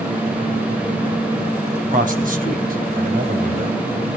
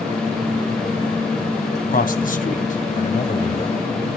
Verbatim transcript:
Across the street, another window.